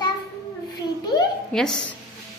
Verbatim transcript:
Yes.